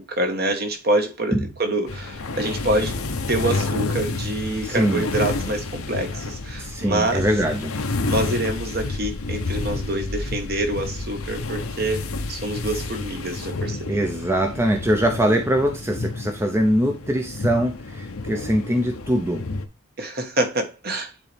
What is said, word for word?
Açúcar, né, a gente pode, por exemplo, quando a gente pode ter o açúcar de Sim. carboidratos mais complexos, Sim, é mas verdade. nós iremos aqui, entre nós dois, defender o açúcar, porque somos duas formigas, já percebi. Exatamente, eu já falei pra você, você precisa fazer nutrição, porque você entende tudo.